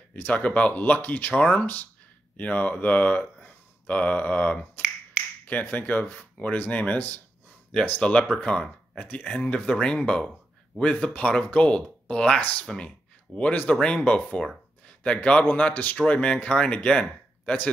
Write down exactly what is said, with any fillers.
You talk about Lucky Charms, you know, the, the, um, can't think of what his name is. Yes, the leprechaun at the end of the rainbow with the pot of gold. Blasphemy. What is the rainbow for? That God will not destroy mankind again. That's his